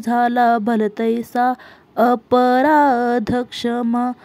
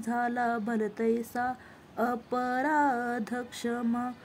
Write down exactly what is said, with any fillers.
झाला भलतैसा अपराध क्षमा.